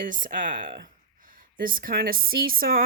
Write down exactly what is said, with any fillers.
is uh, this kind of seesaw